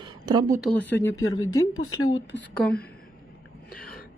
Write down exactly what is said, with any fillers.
Отработала сегодня первый день после отпуска.